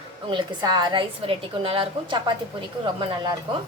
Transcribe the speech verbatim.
உங்களுக்கு சா ரைஸ் வெரைட்டிக்கும் நல்லாயிருக்கும், சப்பாத்தி பூரிக்கும் ரொம்ப நல்லாயிருக்கும்.